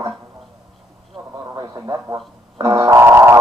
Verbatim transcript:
Motor Racing Network.